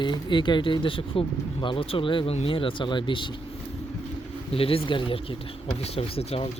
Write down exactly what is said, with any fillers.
এই গাড়িটা এই দেশে খুব ভালো চলে এবং মেয়েরা চালায় বেশি, লেডিস গাড়ি আর কি, এটা অফিস টফিসে যাওয়ার জন্য।